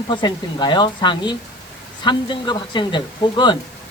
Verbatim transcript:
퍼센트인가요? 상위 삼 등급 학생들 혹은